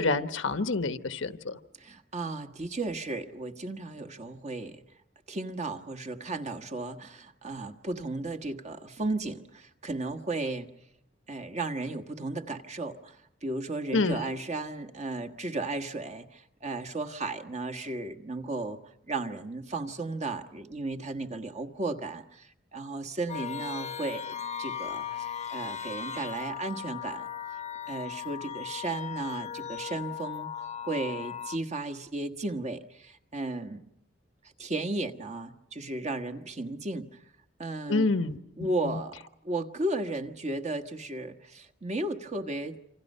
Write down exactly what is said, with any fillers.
然场景的一个选择。啊，的确是，我经常有时候会听到或是看到说，呃，不同的这个风景可能会，呃，让人有不同的感受。比如说“仁者爱嗯。山，呃，智者爱水”，呃，说海呢是能够让人放松的，因为它那个辽阔感。然后森林呢会这个，呃，给人带来安全感。呃，说这个山呐，这个山峰会激发一些敬畏。嗯，田野呢，就是让人平静。嗯，嗯，嗯。我我个人觉得就是没有特别